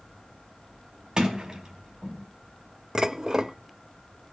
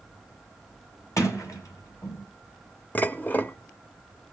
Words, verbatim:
(no speech)